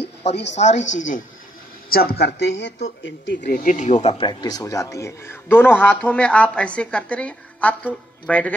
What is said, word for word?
और ये सारी चीजें जब करते हैं तो इंटीग्रेटेड योगा प्रैक्टिस हो जाती है। दोनों हाथों में आप ऐसे करते रहिए। आप तो बैठ गए